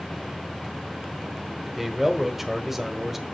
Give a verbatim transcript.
A railroad chart is on Moore's